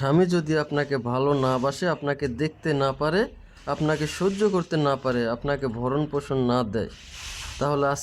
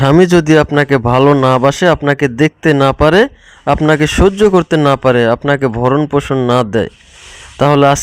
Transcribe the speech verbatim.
স্বামী যদি আপনাকে ভালো না বাসে, আপনাকে দেখতে না পারে, আপনাকে সহ্য করতে না পারে, আপনাকে ভরণ পোষণ না দেয়, তাহলে